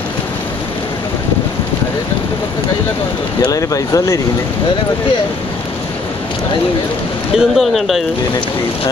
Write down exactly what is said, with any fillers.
ഇയാളതിന് പൈസ അല്ലേ ഇരിക്കുന്നത്? ഇതെന്താ പറഞ്ഞാ ഇത്?